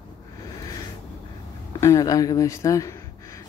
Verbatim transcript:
Evet arkadaşlar.